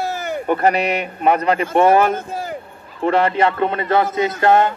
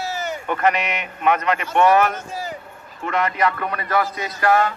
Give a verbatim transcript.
ওখানে মাঝমাঠে বল, পুরাহাটি আক্রমণে যাওয়ার চেষ্টা।